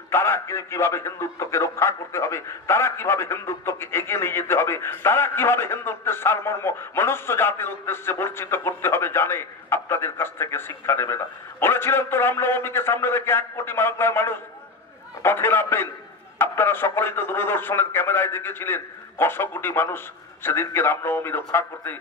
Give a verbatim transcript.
তারা কিভাবে হিন্দুত্বকে রক্ষা করতে হবে, তারা কিভাবে হিন্দুত্বকে এগিয়ে নিয়ে যেতে হবে, তারা কিভাবে হিন্দুত্বের সারমর্ম মনুষ্য জাতির উদ্দেশ্যে বর্চিত করতে হবে জানে, আপনাদের কাছ থেকে শিক্ষা নেবে না। বলেছিলেন তো রামনবমীকে সামনে রেখে এক কোটি বাংলার মানুষ পথে নামবেন। আপনারা সকলেই তো দূরদর্শনের ক্যামেরায় দেখেছিলেন কত কোটি মানুষ সেদিনকে রামনবমী রক্ষা করতে